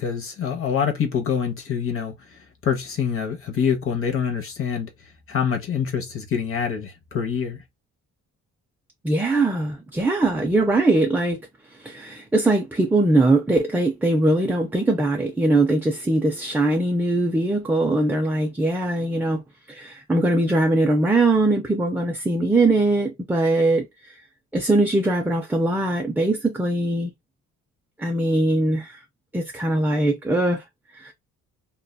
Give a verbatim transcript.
because a, a lot of people go into, you know, purchasing a, a vehicle and they don't understand how much interest is getting added per year. Yeah, yeah, you're right. Like, it's like people know they they they really don't think about it. You know, they just see this shiny new vehicle and they're like, yeah, you know, I'm going to be driving it around and people are going to see me in it. But as soon as you drive it off the lot, basically, I mean, it's kind of like, uh,